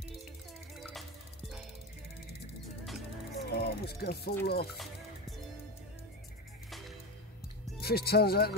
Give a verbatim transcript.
Oh, it's going to fall off. Fish turns out